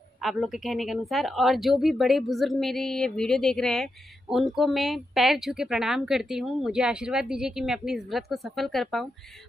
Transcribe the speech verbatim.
आप लोग के कहने के अनुसार। और जो भी बड़े बुजुर्ग मेरी ये वीडियो देख रहे हैं उनको मैं पैर छू के प्रणाम करती हूँ। मुझे आशीर्वाद दीजिए कि मैं अपनी इस व्रत को सफल कर पाऊँ